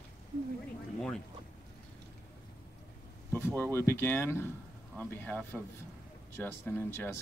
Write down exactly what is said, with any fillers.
Good morning. Good morning. Before we begin, on behalf of Justin and Jessica,